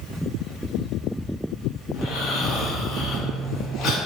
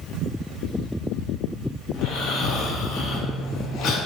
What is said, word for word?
(no speech)